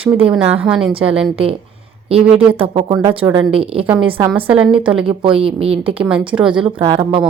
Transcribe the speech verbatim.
లక్ష్మీదేవిని ఆహ్వానించాలంటే ఈ వీడియో తప్పకుండా చూడండి. ఇక మీ సమస్యలన్నీ తొలగిపోయి మీ ఇంటికి మంచి రోజులు ప్రారంభం